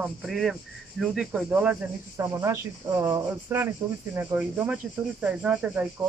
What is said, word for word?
Priljev ljudi koji dolaze nisu samo naši uh, strani turisti, nego i domaći turista i znate da i